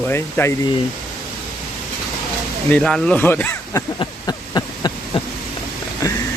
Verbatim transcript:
สวยใจดีนิรันดร์โลด